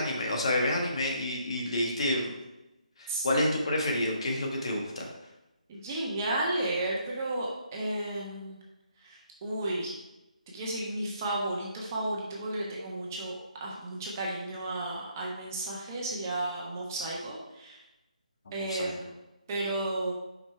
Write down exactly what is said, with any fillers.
anime, o sea, ves anime y, y leíste, ¿cuál es tu preferido? ¿Qué es lo que te gusta? Llegué a leer, pero en... Uy, te quiero decir mi favorito, favorito, porque le tengo mucho, a- mucho cariño a- al mensaje, sería Mob Psycho. Mob Eh, Psycho. pero